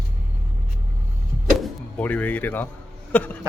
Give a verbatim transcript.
머리 왜 이래 나?